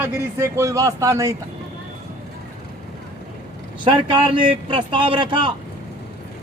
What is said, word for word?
गिरी से कोई वास्ता नहीं था। सरकार ने एक प्रस्ताव रखा